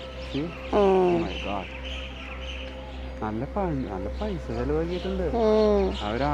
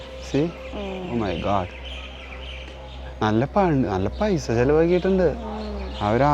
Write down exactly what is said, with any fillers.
See? Oh my God. നല്ല പൈസ ചെലവാക്കിയിട്ടുണ്ട്.